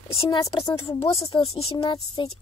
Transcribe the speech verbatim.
семнадцать процентов у босса осталось и семнадцать